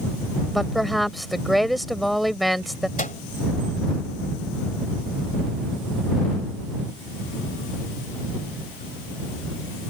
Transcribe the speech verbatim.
But perhaps the greatest of all events that